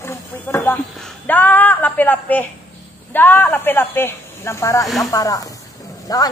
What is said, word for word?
Kumpuy ko na lang. Da, lape-lape. Da, lape-lape. Ilang para, ilang para. Daan.